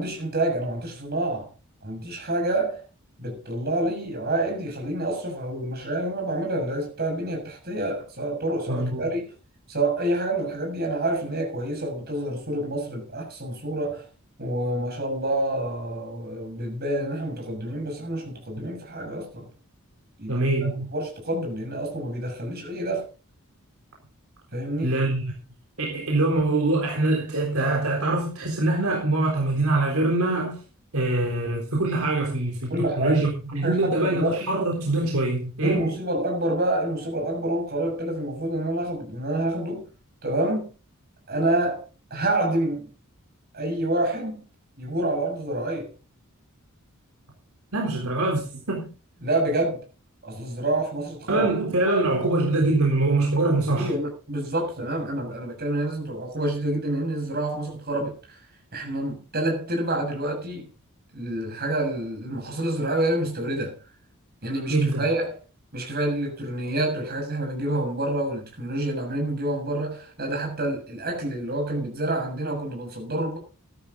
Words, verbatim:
مفيش إنتاج، أنا ما عنديش صناعة، ما عنديش حاجة بتطلع لي عائد يخليني أصرف على المشاريع اللي أنا بعملها، اللي هي بتاع البنية التحتية، سواء طرق سواء مظبوط. كباري سواء أي حاجة من الحاجات دي. أنا عارف إن هي كويسة وبتظهر صورة مصر بأحسن صورة، وما شاء الله بتبين إن إحنا متقدمين، بس إحنا مش متقدمين في حاجة أصلا. دي دي ما جميل. تعتبرش تقدم، لأن أصلا ما بيدخليش أي دخل. فاهمني؟ لا، اللي هو موضوع احنا ت- ت- تعرف تحس ان احنا معتمدين على غيرنا آه، في كل حاجه، في في كل التكنولوجيا. حاجة إحنا عايزين لحد نبدا بقى دلوقتي. نتحرك السودان شويه ايه ايه. المصيبة الأكبر بقى؟ إيه المصيبة الأكبر والقرار التالت المفروض إن أنا آخد إن أنا هاخده؟ تمام. أنا هعدم أي واحد يجور على أرض زراعية. لا مش الدرجات دي. لا بجد، أصل الزراعة في مصر اتخربت. فعلا فعلا عقوبه شديده جدا من الموضوع، مش مجرد مصالحه. بالظبط تمام. أنا أنا بتكلم إن هي لازم تبقى عقوبة شديدة جدا، لأن الزراعة في مصر اتخربت. إحنا تلات أرباع دلوقتي الحاجة المحاصيل الزراعية هي المستوردة. يعني مش جدا. كفايه مش كفايه الالكترونيات والحاجات اللي احنا بنجيبها من بره، والتكنولوجيا اللي عمالين بنجيبها من بره، لا ده حتى الاكل اللي هو كان بيتزرع عندنا وكنا بنصدره